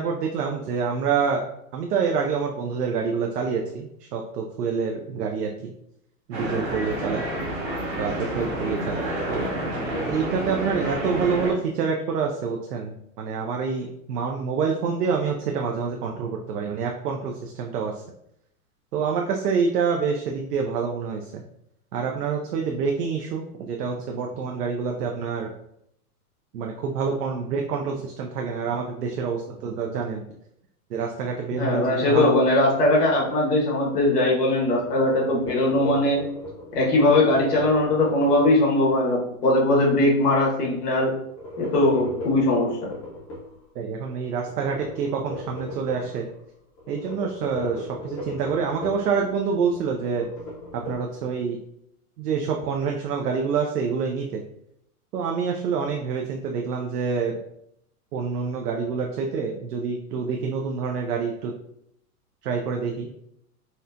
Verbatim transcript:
তারপর দেখলাম যে আমরা আমি তো এর আগে আমার বন্ধুদের গাড়িগুলো চালিয়েছি, সব তো ফুয়েলের গাড়ি আর কি, ডিজেল ফুয়েলে চালাই বা পেট্রোল ফুয়েলে চালাই। এইটাতে আপনার এত ভালো ভালো ফিচার অ্যাড করা আছে বুঝছেন, মানে আমার এই মোবাইল ফোন দিয়ে আমি হচ্ছে এটা মাঝে মাঝে কন্ট্রোল করতে পারি, মানে অ্যাপ কন্ট্রোল সিস্টেমটাও আছে। তো আমার কাছে এইটা বেশ সেদিক দিয়ে ভালো মনে হয়েছে। আর আপনার হচ্ছে ওই যে ব্রেকিং ইস্যু, যেটা হচ্ছে বর্তমান গাড়িগুলোতে আপনার মানে খুব ভালো ব্রেক কন্ট্রোল সিস্টেম থাকে না। আর আমাদের দেশের অবস্থা তো জানেন যে রাস্তাঘাটে বের হ্যাঁ হওয়া সেগুলো বলে রাস্তাঘাটে আপনার দেশ আমাদের যাই বলেন, রাস্তাঘাটে তো বেরোনো মানে একইভাবে গাড়ি চালানোটা তো কোনোভাবেই সম্ভব হয় না, পদে পদে ব্রেক মারা, সিগন্যাল, এ তো খুবই সমস্যা। তাই এখন এই রাস্তাঘাটে কে কখন সামনে চলে আসে, এই জন্য স- সবকিছু চিন্তা করে আমাকে অবশ্য আরেক বন্ধু বলছিল যে আপনার হচ্ছে ওই যে সব কনভেনশনাল গাড়িগুলো আছে এগুলোই নিতে। তো আমি আসলে অনেক ভেবেচিন্তে দেখলাম যে অন্য অন্য গাড়িগুলোর চাইতে যদি একটু দেখি নতুন ধরনের গাড়ি একটু ট্রাই করে দেখি,